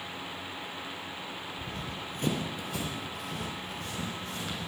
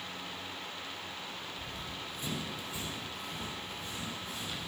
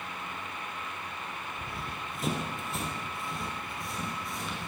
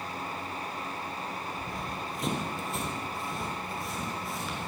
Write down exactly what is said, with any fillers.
(no speech)